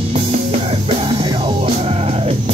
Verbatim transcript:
(no speech)